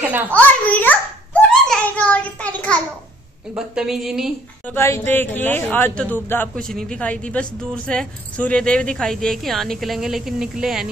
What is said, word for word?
और वीडियो पूरा देखना और पहले खा लो। बदतमीजी नहीं। तो भाई देखिए आज तो धूप धाप कुछ नहीं दिखाई दी, बस दूर से सूर्य देव दिखाई दिए कि यहाँ निकलेंगे, लेकिन निकले है नहीं।